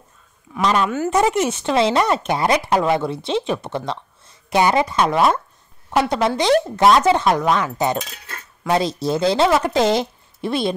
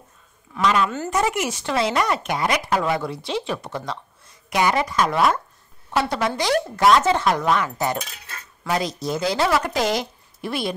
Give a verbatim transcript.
మనందరికీ ఇష్టమైన క్యారెట్ హల్వా గురించి చెప్పుకుందాం. క్యారెట్ హల్వా, కొంతమంది గాజర్ హల్వా అంటారు. మరి ఏదైనా ఒకటే. ఇవి